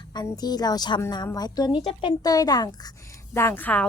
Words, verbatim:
อันที่เราชำน้ำไว้ตัวนี้จะเป็นเตยด่างด่างขาว